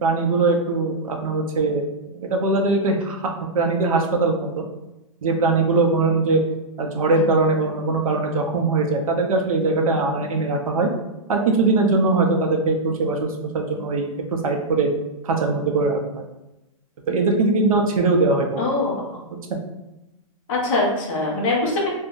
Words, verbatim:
প্রাণীগুলো একটু আপনার হচ্ছে এটা বলা যায় যে হা প্রাণীদের হাসপাতাল মতো। যে প্রাণীগুলো মনে করেন যে আ ঝড়ের কারণে বা অন্য কোনো কারণে জখম হয়ে যায়, তাদেরকে আসলে এই জায়গাটায় আনা এনে রাখা হয়। আর কিছুদিনের জন্য হয়তো তাদেরকে একটু সেবা শুশ্রূষার জন্য এই একটু সাইড করে খাঁচার মধ্যে করে রাখা হয়। তো এদেরকে কিন্তু আবার ছেড়েও দেওয়া হয় কখনো, কখনো। ও! বুঝছেন? আচ্ছা, আচ্ছা। মানে বুঝতে পে